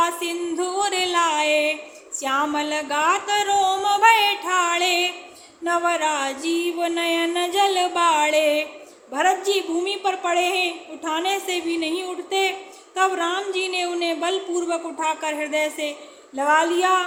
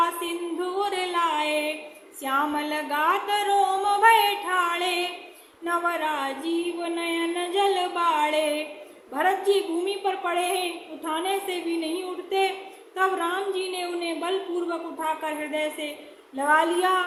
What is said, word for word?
सिंदूर लाए, श्यामल गात रोम बैठाळे, नवरा जीव नयन जल बाळे। भरत जी भूमि पर पड़े हैं, उठाने से भी नहीं उठते। तब राम जी ने उन्हें बलपूर्वक उठाकर हृदय से लगा लिया।